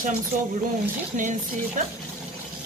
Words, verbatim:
Kyamusa obulungi n'ensiika